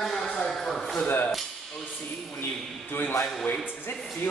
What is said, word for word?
Outside for, for the O C when you're doing lighter weights, does it feel